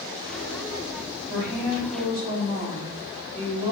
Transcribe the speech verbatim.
Her hand closed on mine.